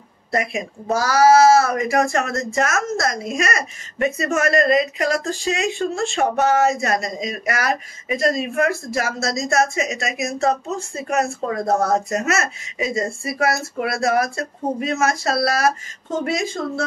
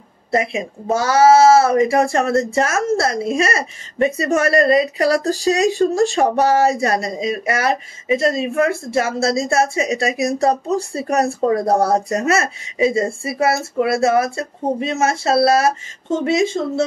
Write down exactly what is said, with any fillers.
দেখেন ওয়াও, এটা হচ্ছে আমাদের জামদানি। হ্যাঁ, বেক্সি ভয়েলের রেড কালার তো সেই সুন্দর, সবাই জানেন। আর এটা রিভার্স জামদানিতে আছে, এটা কিন্তু আপু সিকোয়েন্স করে দেওয়া আছে। হ্যাঁ, এই যে সিকোয়েন্স করে দেওয়া আছে, খুবই মাশাআল্লাহ, খুবই সুন্দর।